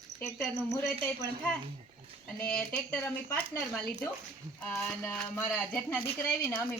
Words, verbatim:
ટ્રેક્ટરનું મુહૂર્તય પણ થાય અને ટ્રેક્ટર અમે પાર્ટનરમાં લીધું અને મારા જેઠના દીકરા આવીને અમે